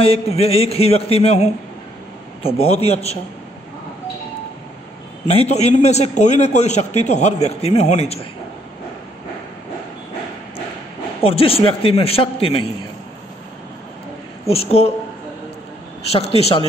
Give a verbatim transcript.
एक एक ही व्यक्ति में हूँ तो बहुत ही अच्छा, नहीं तो इनमें से कोई न कोई शक्ति तो हर व्यक्ति में होनी चाहिए। और जिस व्यक्ति में शक्ति नहीं है उसको शक्तिशाली